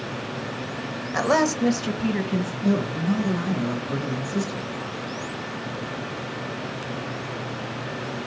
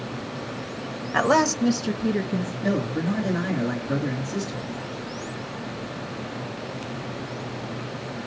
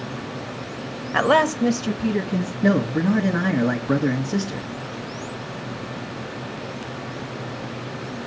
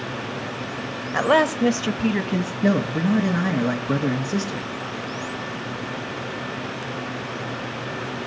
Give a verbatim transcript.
At last Mister Peterkins No, Bernard and I are like brother and sister.